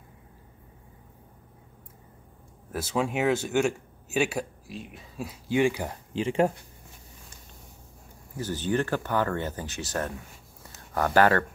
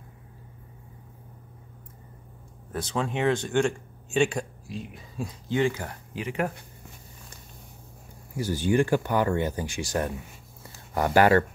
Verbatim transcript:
This one here is Utica, Utica, Utica, Utica? This is Utica pottery, I think she said. Uh, batter